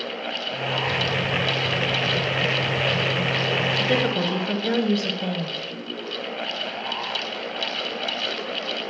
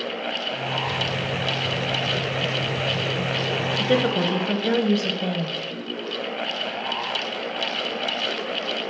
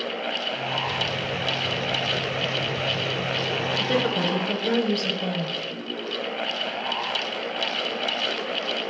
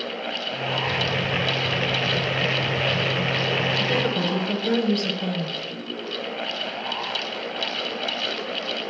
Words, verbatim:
Difficulty from air use of phone.